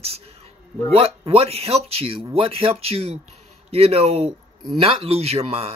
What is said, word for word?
What what helped you? What helped you, you know, not lose your mind?